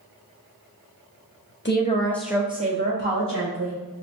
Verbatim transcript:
Theodora stroked Saber apologetically.